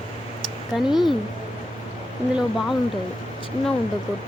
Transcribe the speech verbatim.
కానీ ఇందులో బాగుంటుంది, చిన్నగా ఉంటుంది కొట్టు.